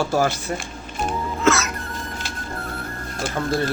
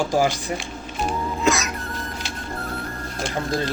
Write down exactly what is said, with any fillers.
কত আসছে আলহামদুলিল্লাহ।